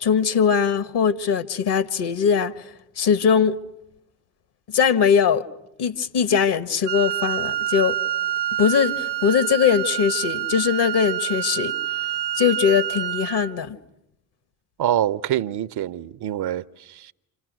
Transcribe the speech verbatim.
中秋啊，或者其他节日啊，始终再没有一一家人吃过饭了，就不是不是这个人缺席，就是那个人缺席，就觉得挺遗憾的。哦，我可以理解你，因为